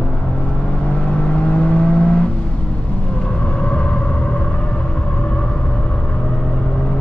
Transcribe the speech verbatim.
(no speech)